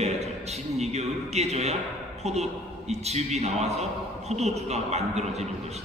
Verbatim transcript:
진 이게 으깨져야 포도 이 즙이 나와서 포도주가 만들어지는 것이죠.